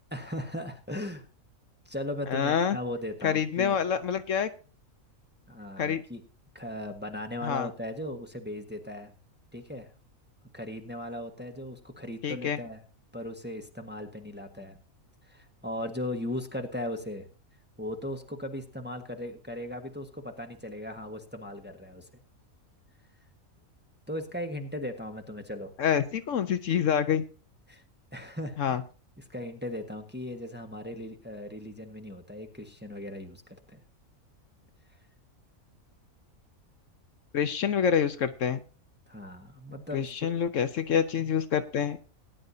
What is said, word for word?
चलो मैं तुम्हें हाँ, इतना वो देता हूँ खरीदने कि वाला मतलब क्या है? आ, खरीद। कि ख, बनाने वाला हाँ, होता है जो उसे बेच देता है। ठीक है। खरीदने वाला होता है जो उसको खरीद तो ठीक है। लेता है पर उसे इस्तेमाल पे नहीं लाता है। और जो यूज़ करता है उसे, वो तो उसको कभी इस्तेमाल करे करेगा भी तो उसको पता नहीं चलेगा हाँ वो इस्तेमाल कर रहा है उसे। तो इसका एक हिंट देता हूँ मैं तुम्हें, चलो। ऐसी कौन सी चीज आ गई? हाँ। इसका हिंट देता हूँ कि ये जैसे हमारे रिलीजन में नहीं होता, ये क्रिश्चियन वगैरह यूज़ करते हैं। क्रिश्चियन वगैरह यूज करते हैं? हाँ मतलब इसको। क्रिश्चियन लोग ऐसे क्या चीज यूज करते हैं?